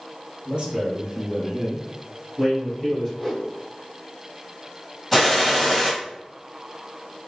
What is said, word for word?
Must start if you let it in. Waiting to feel it.